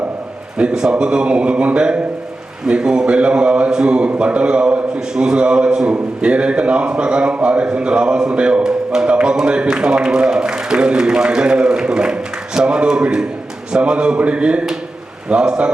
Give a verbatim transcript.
మీకు సబ్బుతో మునుకుంటే మీకు బెల్లం కావచ్చు, బట్టలు కావచ్చు, షూస్ కావచ్చు, ఏదైతే నామ్స్ ప్రకారం ఆర్ఎస్ నుంచి రావాల్సి ఉంటాయో మనం తప్పకుండా ఇప్పిస్తామని కూడా ఈరోజు మా ఎజెండాలో పెట్టుకున్నాం. శ్రమ దోపిడీ శ్రమ దోపిడీకి రాష్ట్ర